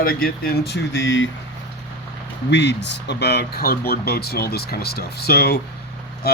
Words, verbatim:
to get into the weeds about cardboard boats and all this kind of stuff. So